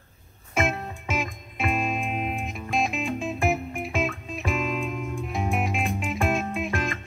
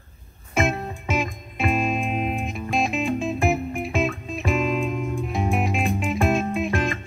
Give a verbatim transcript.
(no speech)